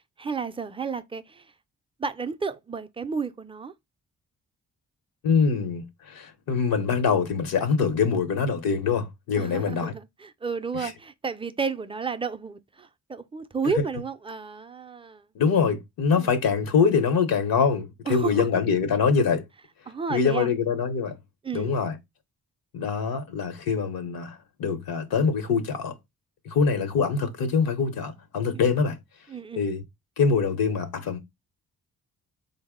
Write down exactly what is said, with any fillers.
Hay là dở, hay là cái bạn ấn tượng bởi cái mùi của nó? Ừm, ừm, mình ban đầu thì mình sẽ ấn tượng cái mùi của nó đầu tiên, đúng hông? Như hồi nãy mình nói. Ừ, đúng rồi, tại vì tên của nó là đậu hũ đậu hũ thúi mà, đúng không? À. Đúng rồi, nó phải càng thúi thì nó mới càng ngon, theo người dân bản địa người ta nói như vậy. Ờ, Người thế dân bản địa à? người ta nói như vậy. Đúng Ừm. rồi. Đó là khi mà mình, à, được, à, tới một cái khu chợ, khu này là khu ẩm thực thôi chứ hông phải khu chợ, ẩm thực đêm á bạn, Ừm, ừm. thì cái mùi đầu tiên mà ập vào